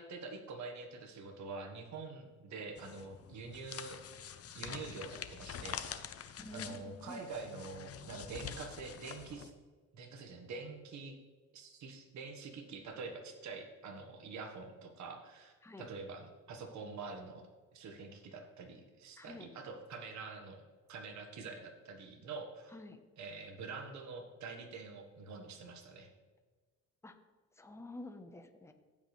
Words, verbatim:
ってたいっこまえにやってた仕事は日本であの輸入輸入業をやってまして、あの海外のなんか電化製電気電化製じゃない電気電子機器、例えばちっちゃいあのイヤホンとか、はい。例えばパソコン周りの周辺機器だったりしたり、はい。あとカメラのカメラ機材だったりの、はい。えーブランドの代理店を日本にしてましたね。あ、そうなんですね。